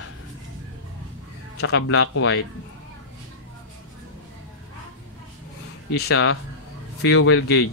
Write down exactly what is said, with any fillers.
tsaka black white. Isa fuel gauge.